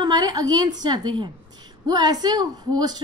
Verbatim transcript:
हमारे अगेंस्ट जाते हैं, वो ऐसे होस्ट